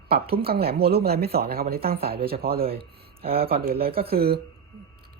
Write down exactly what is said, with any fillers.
ปรับทุ้มกลางแหลมโมลุ่มอะไรไม่สอนนะครับวันนี้ตั้งสายโดยเฉพาะเลยเอ่อก่อนอื่นเลยก็คือ